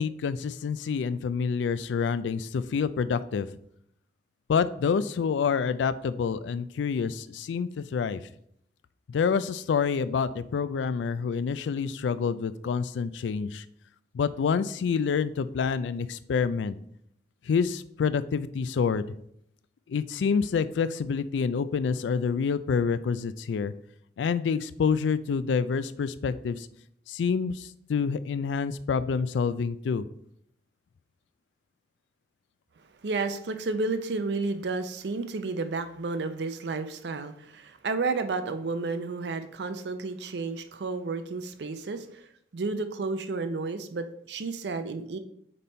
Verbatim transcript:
need consistency and familiar surroundings to feel productive, but those who are adaptable and curious seem to thrive. There was a story about a programmer who initially struggled with constant change, but once he learned to plan and experiment, his productivity soared. It seems like flexibility and openness are the real prerequisites here, and the exposure to diverse perspectives seems to enhance problem solving too. Yes, flexibility really does seem to be the backbone of this lifestyle. I read about a woman who had constantly changed co working spaces due to closure and noise, but she said in each